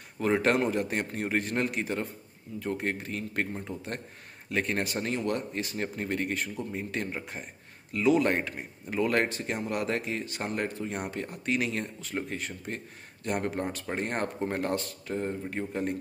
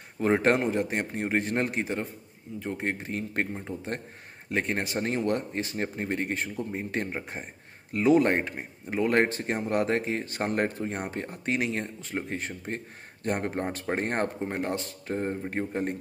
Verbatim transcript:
वो रिटर्न हो जाते हैं अपनी ओरिजिनल की तरफ जो कि ग्रीन पिगमेंट होता है, लेकिन ऐसा नहीं हुआ, इसने अपनी वेरिएगेशन को मेंटेन रखा है। लो लाइट में, लो लाइट से क्या मुराद है कि सनलाइट तो यहाँ पे आती नहीं है उस लोकेशन पे जहाँ पे प्लांट्स पड़े हैं। आपको मैं लास्ट वीडियो का लिंक